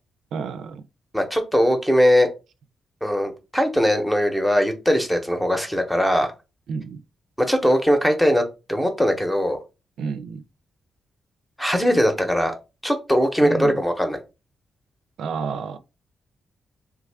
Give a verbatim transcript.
うん。まあちょっと大きめ、うん、タイトなのよりはゆったりしたやつの方が好きだから、うん。まあちょっと大きめ買いたいなって思ったんだけど、うん。初めてだったから、ちょっと大きめかどれかうん。もわかんない。ああ。